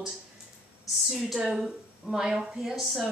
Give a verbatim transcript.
pseudomyopia. So